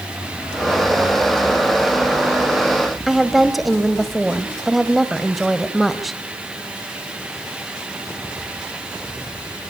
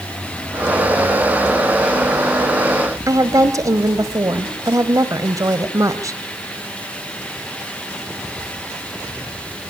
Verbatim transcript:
I have been to England before, but have never enjoyed it much.